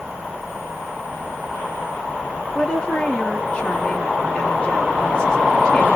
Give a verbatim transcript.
Whatever your charming and gentle sensitivity